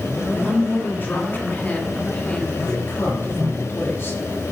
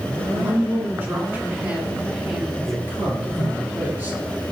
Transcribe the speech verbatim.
One woman dropped her hand on her hand as it clubbed from the place.